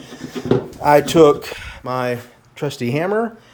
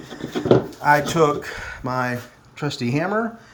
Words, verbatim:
I took my trusty hammer